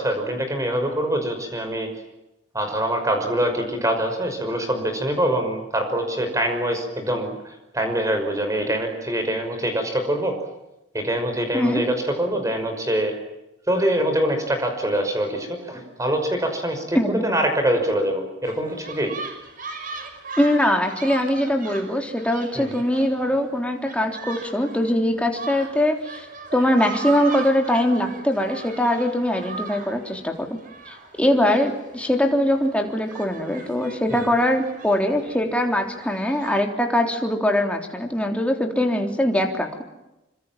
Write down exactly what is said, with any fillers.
আচ্ছা, রুটিনটাকে আমি এভাবে করবো যে হচ্ছে আমি আহ, ধরো আমার কাজগুলো কি কি কাজ আছে সেগুলো সব বেছে নিবো, এবং তারপর হচ্ছে টাইম ওয়াইজ একদম টাইম বের রাখবো যে আমি এই টাইমের থেকে এই টাইমের মধ্যে এই কাজটা করবো, এই টাইমের মধ্যে এই টাইমের হুম। মধ্যে এই কাজটা করবো। দেন হচ্ছে যদি এর মধ্যে কোনো এক্সট্রা কাজ চলে আসে বা কিছু, তাহলে হচ্ছে ওই কাজটা আমি স্কিপ হুম। করে দেন আরেকটা কাজে চলে যাবো, এরকম কিছু কি? না, অ্যাকচুয়ালি আমি যেটা বলবো সেটা হচ্ছে, হুম হুম। তুমি ধরো কোনো একটা কাজ করছো, তো যে এই কাজটাতে তোমার ম্যাক্সিমাম কতটা টাইম লাগতে পারে সেটা আগে তুমি আইডেন্টিফাই করার চেষ্টা করো। এবার সেটা তুমি যখন ক্যালকুলেট করে নেবে, তো সেটা হুম করার পরে সেটার মাঝখানে আরেকটা কাজ শুরু করার মাঝখানে তুমি অন্তত ফিফটিন মিনিটসের গ্যাপ রাখো।